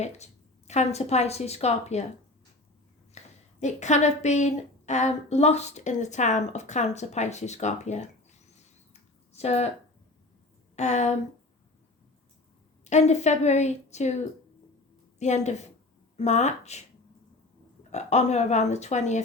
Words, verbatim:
it. Cancer, Pisces, Scorpio. It can have been um, lost in the time of Cancer, Pisces, Scorpio. So, um, end of February to the end of March, on or around the twentieth